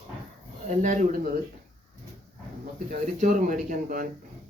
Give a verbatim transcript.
എല്ലാവരും ഇടുന്നത്. നമുക്ക് ചകിരിച്ചോറ് മേടിക്കാൻ പോകാൻ